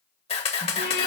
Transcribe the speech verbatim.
(no speech)